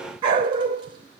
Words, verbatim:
(no speech)